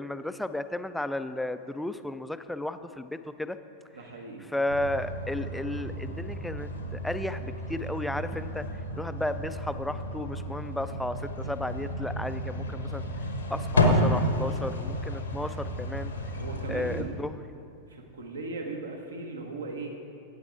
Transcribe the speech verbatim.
المدرسة وبيعتمد على الدروس والمذاكرة لوحده في البيت وكده. ده حقيقي. فال ال الدنيا كانت أريح بكتير قوي. عارف انت الواحد بقى بيصحى براحته، مش مهم بقى اصحى ستة سبعة ديت، لا عادي كان ممكن مثلا اصحى عشرة حداشر ممكن اتناشر كمان وفي آه، ال... الظهر. في الكلية بيبقى فيه اللي هو ايه